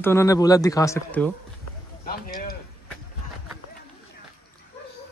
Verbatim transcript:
तो उन्होंने बोला दिखा सकते हो।